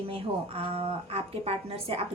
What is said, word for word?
मैं हूँ, आपके पार्टनर से आप